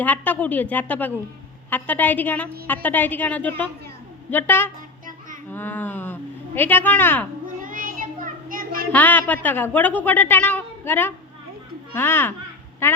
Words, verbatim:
हाथ कौटी अच्छे हाथ पाक हाथ टाइट काण हाथ टाइट काण जोट जोट हाँ यहाँ कौन हाँ पताका गोड़ को गोड़ टाण घर हाँ